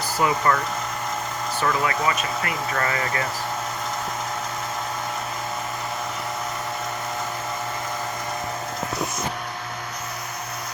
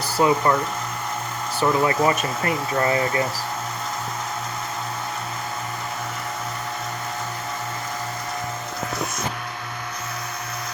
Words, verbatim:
slow part. Sort of like watching paint dry, I guess.